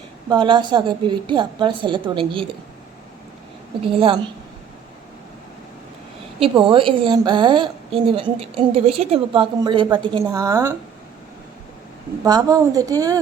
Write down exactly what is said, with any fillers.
பாலாசாகரை விட்டு அப்பால் செல்ல தொடங்கியது. ஓகேங்களா? இப்போது இது நம்ம இந்த இந்த விஷயத்தை இப்போ பார்க்கும் பொழுது பார்த்திங்கன்னா, பாபா வந்துட்டு